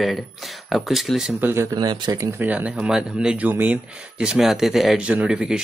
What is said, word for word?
Add. आपको इसके लिए सिंपल क्या करना है, आप सेटिंग्स में जाना है। हमारे हमने जो मेन जिसमें आते थे एड्स जो नोटिफिकेशन